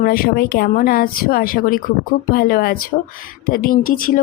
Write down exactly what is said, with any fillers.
তোমরা সবাই কেমন আছো? আশা করি খুব খুব ভালো আছো। তা দিনটি ছিল